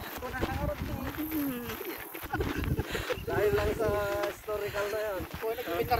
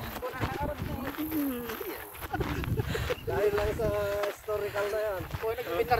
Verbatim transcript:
Dahil lang sa historical na yan. Kung nagpitar